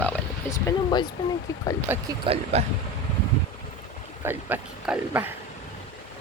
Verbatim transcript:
Bawal. Boys pa na, boys pa na. Kikalba, kikalba. Kikalba, kikalba.